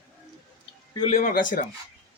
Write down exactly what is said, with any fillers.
Purely আমার গাছের আম।